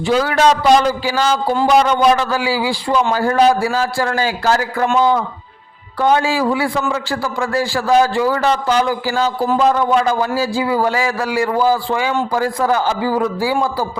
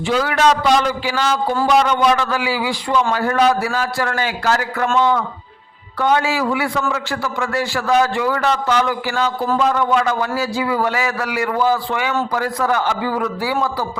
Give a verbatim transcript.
ಜೋಯಿಡಾ ತಾಲೂಕಿನ ಕುಂಬಾರವಾಡದಲ್ಲಿ ವಿಶ್ವ ಮಹಿಳಾ ದಿನಾಚರಣೆ ಕಾರ್ಯಕ್ರಮ. ಕಾಳಿ ಹುಲಿ ಸಂರಕ್ಷಿತ ಪ್ರದೇಶದ ಜೋಯಿಡಾ ತಾಲೂಕಿನ ಕುಂಬಾರವಾಡ ವನ್ಯಜೀವಿ ವಲಯದಲ್ಲಿರುವ ಸ್ವಯಂ ಪರಿಸರ ಅಭಿವೃದ್ಧಿ ಮತ್ತು